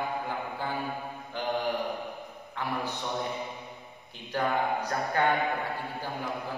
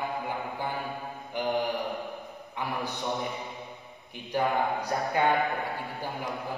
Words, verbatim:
melakukan uh, amal soleh. Kita zakat, berarti kita melakukan